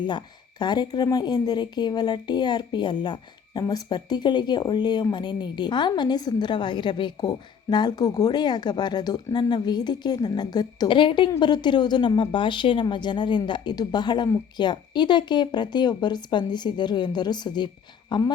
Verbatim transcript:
ಇಲ್ಲ. ಕಾರ್ಯಕ್ರಮ ಎಂದರೆ ಕೇವಲ ಟಿ ಆರ್ ಪಿ ಅಲ್ಲ. ನಮ್ಮ ಸ್ಪರ್ಧಿಗಳಿಗೆ ಒಳ್ಳೆಯ ಮನೆ ನೀಡಿ, ಆ ಮನೆ ಸುಂದರವಾಗಿರಬೇಕು, ನಾಲ್ಕು ಗೋಡೆಯಾಗಬಾರದು. ನನ್ನ ವೇದಿಕೆ ನನ್ನ ಗತ್ತು. ರೇಟಿಂಗ್ ಬರುತ್ತಿರುವುದು ನಮ್ಮ ಭಾಷೆ, ನಮ್ಮ ಜನರಿಂದ. ಇದು ಬಹಳ ಮುಖ್ಯ. ಇದಕ್ಕೆ ಪ್ರತಿಯೊಬ್ಬರು ಸ್ಪಂದಿಸಿದರು ಎಂದರು ಸುದೀಪ್. ಅಮ್ಮ